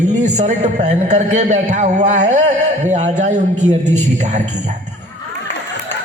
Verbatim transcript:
नीली शर्ट पहन करके बैठा हुआ है, वे आ जाए उनकी अर्जी स्वीकार की जाती है।